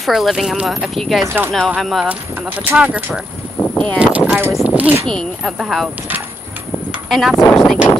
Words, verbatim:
For a living, I'm a, if you guys don't know, I'm a, I'm a photographer, and I was thinking about, and not so much thinking,